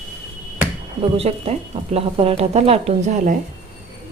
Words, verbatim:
बघू शकताय आपला हा पराठा आता लाटून झाला आहे.